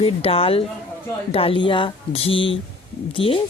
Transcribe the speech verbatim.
ডাল ডালিয়া ঘি দিয়ে